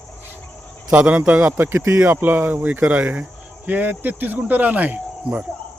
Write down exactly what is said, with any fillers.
साधारणतः आता किती आपला एकर आहे? हे तेहतीस गुंठ रान आहे. बरं.